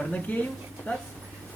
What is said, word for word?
Naging, that's